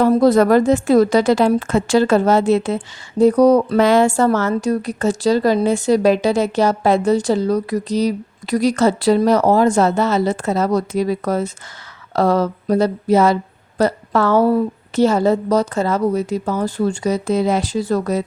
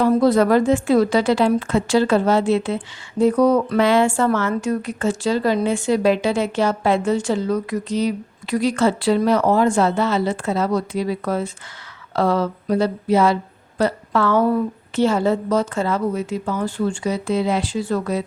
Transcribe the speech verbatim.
तो हमको ज़बरदस्ती उतरते टाइम खच्चर करवा दिए थे। देखो मैं ऐसा मानती हूँ कि खच्चर करने से बेटर है कि आप पैदल चल लो, क्योंकि क्योंकि खच्चर में और ज़्यादा हालत ख़राब होती है। बिकॉज़ मतलब यार पाँव की हालत बहुत ख़राब हो गई थी, पाँव सूज गए थे, रैशेज़ हो गए